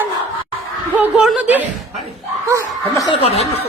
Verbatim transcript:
Gogorno di. Hay masal ko, hay masal.